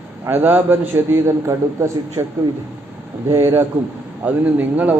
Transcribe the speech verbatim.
അദാബൻ ഷദീദൻ, കടുത്ത ശിക്ഷക്ക് വിധേയരാക്കും. അതിന് നിങ്ങൾ